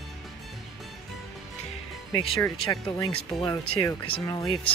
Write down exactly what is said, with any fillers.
Make sure to check the links below too, because I'm going to leave